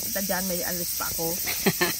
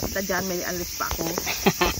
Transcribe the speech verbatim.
Sadyang may alis pa ako.